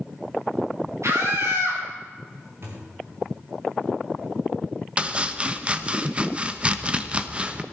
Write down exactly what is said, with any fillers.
(no speech)